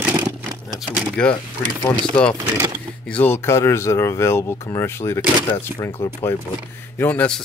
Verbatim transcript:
that's what we got. Pretty fun stuff. These little cutters that are available commercially to cut that sprinkler pipe, but you don't necessarily